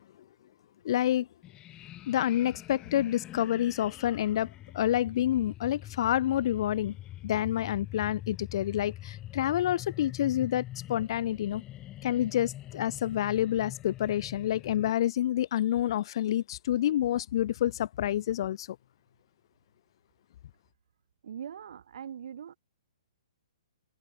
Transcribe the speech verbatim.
Like the unexpected discoveries often end up uh, like being uh, like far more rewarding than my unplanned itinerary. Like travel also teaches you that spontaneity, you know, can be just as a valuable as preparation. Like embarrassing the unknown often leads to the most beautiful surprises also. Yeah, and you know,